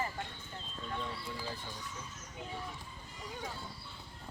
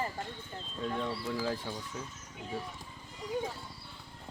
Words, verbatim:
এই যে বোনেরা এসে বসে